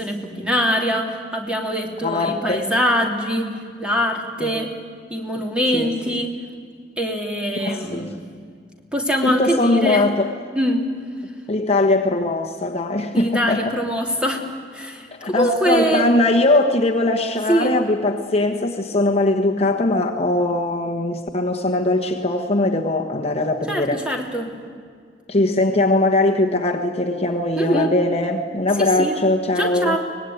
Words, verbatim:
culinaria, abbiamo detto l'arte. I paesaggi, l'arte, i monumenti, sì, sì. E eh sì. possiamo Tutto anche dire mm, l'Italia è promossa, dai. L'Italia è promossa. Comunque, ascolta Anna, io ti devo lasciare, sì. abbi pazienza se sono maleducata, ma ho, mi stanno suonando al citofono e devo andare ad aprire. Certo, certo. Ci sentiamo magari più tardi, ti richiamo io, mm-hmm. va bene? Un abbraccio, sì, sì. ciao. Ciao, ciao.